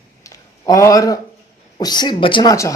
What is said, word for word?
और उससे बचना चाहते